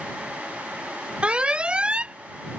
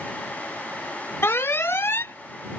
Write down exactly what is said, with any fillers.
(no speech)